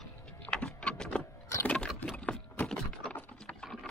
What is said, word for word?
(no speech)